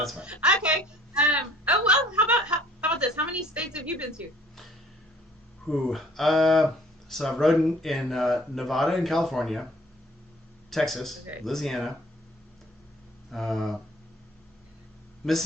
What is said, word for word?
That's fine. Okay. Um. Oh well. How about how, how about this? How many states have you been to? Who? Uh. So I've rode in, in uh, Nevada and California, Texas, okay. Louisiana, uh,